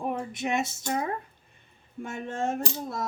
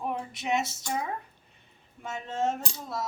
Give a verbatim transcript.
or Jester. My love is alive.